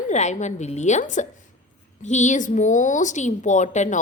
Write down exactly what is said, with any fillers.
Raymond Williams. He is most important